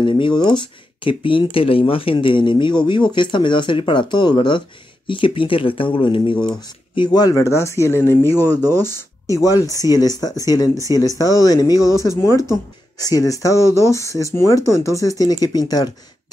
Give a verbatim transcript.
enemigo dos, que pinte la imagen de enemigo vivo, que esta me va a servir para todos, ¿verdad? Y que pinte el rectángulo enemigo dos. Igual, ¿verdad? Si el enemigo dos, igual, si el, si el, si el estado de enemigo dos es muerto, si el estado dos es muerto, entonces tiene que pintar